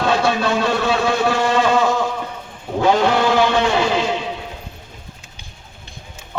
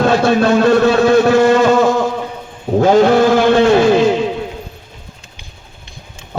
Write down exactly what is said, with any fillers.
नवनल करतो वैभव